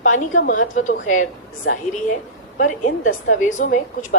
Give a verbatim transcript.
पानी का महत्व तो खैर जाहिर ही है, पर इन दस्तावेजों में कुछ